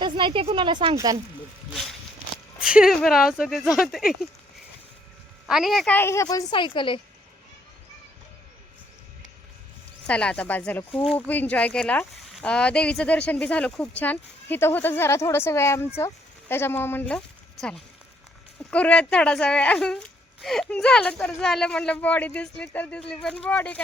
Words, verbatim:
वाटतच नाही ते कुणाला सांगताल. बरं असं ते जाते. आणि हे काय, हे पण सायकल आहे. चला आता बस झालं, खूप एन्जॉय केला. देवीचं दर्शन बी झालं खूप छान. इथं होतं जरा थोडंसं व्यायामचं, त्याच्यामुळं म्हणलं चला करूयात थोडासा व्यायाम. झालं तर झालं म्हणलं, बॉडी दिसली तर दिसली, पण बॉडी काय